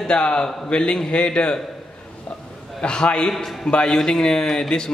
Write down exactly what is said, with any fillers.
the welding head height by using uh, this